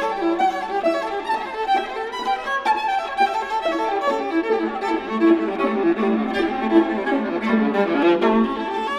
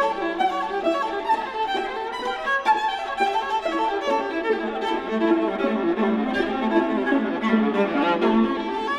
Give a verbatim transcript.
(no speech)